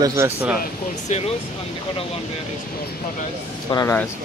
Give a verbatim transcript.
This restaurant. Called Ceros, and the other one there is called Paradise. Paradise.